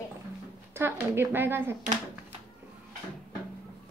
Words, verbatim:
자, 여기 빨간색 딱.